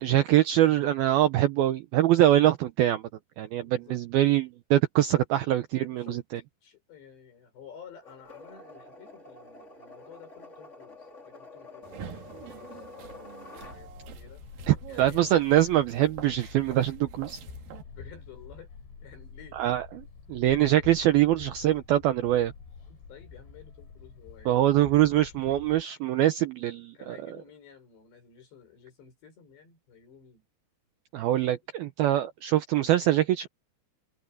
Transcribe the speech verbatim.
جاك ريتشر انا اه بحبه قوي، بحب الجزء الاولاني اكتر من التاني عامه، يعني بالنسبه لي بدايه القصه كانت احلى بكتير من الجزء التاني. ش- آه، هو اه لا انا عموما اللي حبيته في الموضوع ده كله توم كروز، فكرة توم كروز يعني انت عارف مثلا الناس ما بتحبش الفيلم ده عشان توم كروز. بجد والله يعني ليه؟ آه، لان جاك ريتشر دي برضه شخصيه متاخده عن روايه، طيب يا عم ماله توم كروز هو يعني؟ فهو توم كروز مش مو... مش مناسب لل. كانوا هيجيبوا مين يعني مناسب؟ جيسون جيسون ستيسم يعني هيجيبوا مين؟ هقول لك، انت شفت مسلسل جاك ريتشر؟